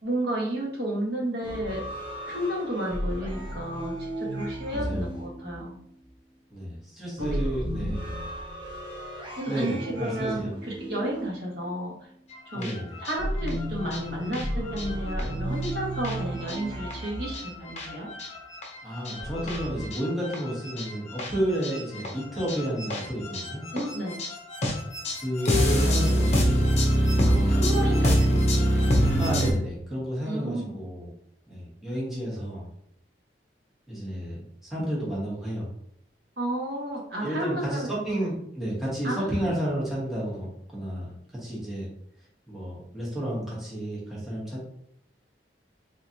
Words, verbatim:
뭔가 이유도 없는데 한량도 많이 걸리니까 진짜 조심해야 되는 것 같아요. 혹시 스트레스를 네. 선생님 혹시 네네. 그러면 말씀하세요. 그렇게 여행 가셔서 좀 네네네. 사람들도 많이 만나시는 편이세요? 아니면 혼자서 그냥 여행지를 즐기시는 편이세요? 아 저 같은 경우는 이제 모임 같은 걸 쓰면은 어플에 이제 미트업이라는 어플이 있거든요. 어 네. 그걸 사용해 가지고 어 플로잉 같은 아 네네네. 그런 거 사용해 어. 가지고 네 여행지에서 이제 사람들도 만나고 해요. 어. 아 예를 들면 같이 사람들은 서핑 네 같이 아. 서핑할 사람을 찾는다거 거나 같이 이제 뭐 레스토랑 같이 갈 사람 찾